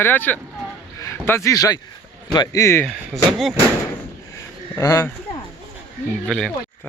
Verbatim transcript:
Гаряче. Та з'їжджай. Давай, і забув. Ага. Блін.